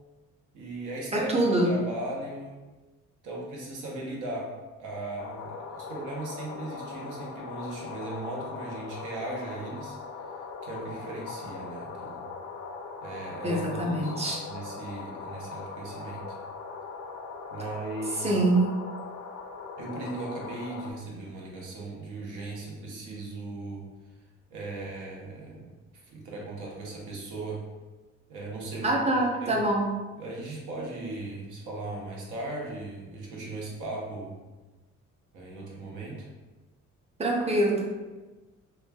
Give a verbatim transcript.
e é É estresse no tudo. trabalho, então precisa saber lidar. Ah, os problemas sempre existiram, sempre vão existir, mas é o modo como a gente reage a eles que é o que diferencia, né? Então, é, ajuda-nos Exatamente. nesse, nesse autoconhecimento. Mas Sim. eu, pre- eu acabei de receber uma ligação de urgência, eu preciso é, entrar em contato com essa pessoa. É, não sei o que Ah, tá, tá aconteceu. bom. A gente pode se falar mais tarde, a gente continua esse papo é, em outro momento. Tranquilo.